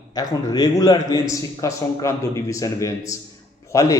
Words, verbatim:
এখন regular bench, শিক্ষা সংক্রান্ত ডিভিশন বেঞ্চ। ফলে